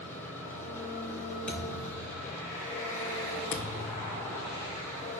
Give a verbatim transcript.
(no speech)